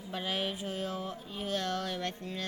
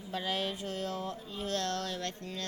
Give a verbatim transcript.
but I show you, you have everything.